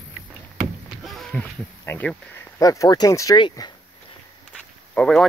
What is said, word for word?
Thank you. Look, fourteenth Street. What are we going?